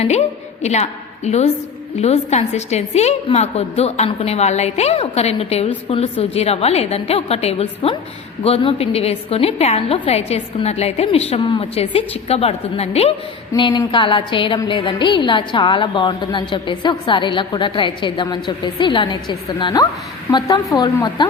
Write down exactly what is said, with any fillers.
అండి ఇలా loose loose consistency మాకొద్దు అనుకునే వాళ్ళైతే ఒక రెండు టేబుల్ స్పూన్లు సూజీ రవ్వ లేదంటే ఒక టేబుల్ స్పూన్ గోధుమ పిండి వేసుకొని ప్యాన్లో ఫ్రై చేసుకున్నట్లయితే మిశ్రమం వచ్చేసి చిక్కబడుతుందండి. నేను ఇంకా అలా చేయడం లేదండి, ఇలా చాలా బాగుంటుందని చెప్పేసి ఒకసారి ఇలా కూడా ట్రై చేద్దామని చెప్పేసి ఇలానే చేస్తున్నాను. మొత్తం ఫోల్డ్ మొత్తం